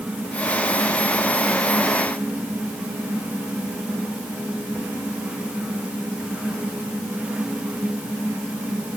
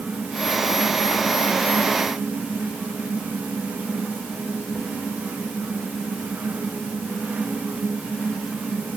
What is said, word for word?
(no speech)